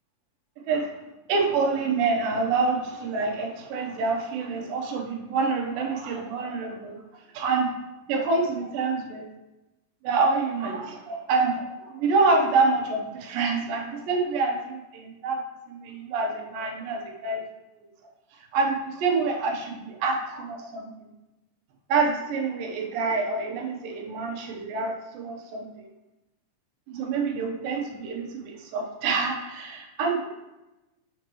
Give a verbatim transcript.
Because if only men are allowed to like express their feelings, also be vulnerable, let me say vulnerable, and they come to the terms with we are all humans and we don't have that much of difference. Like the same way as you think, that's the same way you as a man, you as a guy feel it. And the same way I should react towards something. That's the same way a guy or a, let me say a man should react towards something. So maybe they will tend to be a little bit softer. And